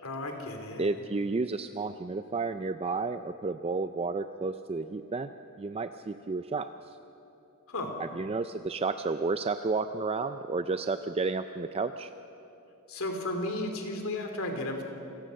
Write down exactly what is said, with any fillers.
Oh, I get it. If you use a small humidifier nearby or put a bowl of water close to the heat vent, you might see fewer shocks. Huh. Have you noticed that the shocks are worse after walking around or just after getting up from the couch? So for me, it's usually after I get up